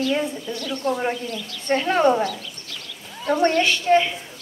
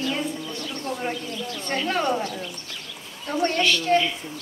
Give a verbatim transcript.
jezdit s rukou v rodině, sehnalové. Toho ještě